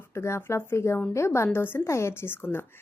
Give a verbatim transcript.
సాఫ్ట్గా ఫ్లఫీగా ఉండే బన్ దోశని తయారు చేసుకుందాం.